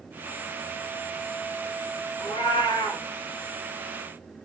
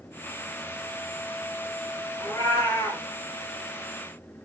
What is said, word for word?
(no speech)